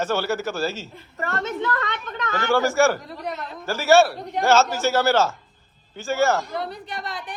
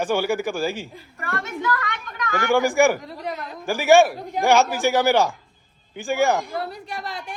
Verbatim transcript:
ऐसे होने का दिक्कत हो जाएगी। प्रॉमिस लो, हाथ पकड़ो। जल्दी प्रॉमिस कर, जल्दी कर। हाथ पीछे गया मेरा, पीछे गया। प्रॉमिस क्या बात है?